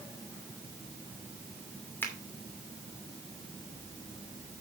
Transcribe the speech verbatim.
(no speech)